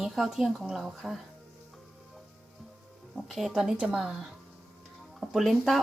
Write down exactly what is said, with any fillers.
นี่ข้าวเที่ยงของเราค่ะโอเคตอนนี้จะมาเอาโปเลนต้า